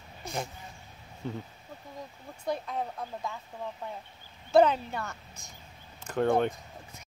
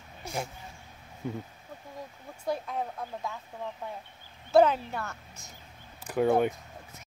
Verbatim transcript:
look, look, looks like I have, I'm a basketball player, but I'm not. Clearly. Look.